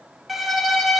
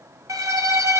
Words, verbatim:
(no speech)